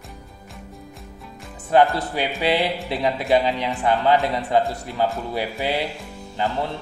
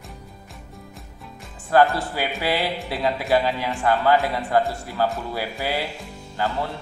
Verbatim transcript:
seratus watt dengan tegangan yang sama dengan seratus lima puluh watt, namun